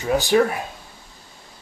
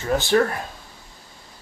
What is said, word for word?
dresser.